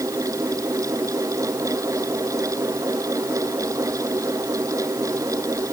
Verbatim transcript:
(no speech)